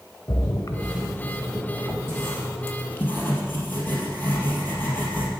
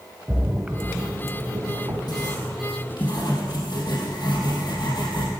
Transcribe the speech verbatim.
(no speech)